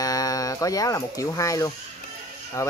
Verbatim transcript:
à, có giá là một triệu hai luôn. À,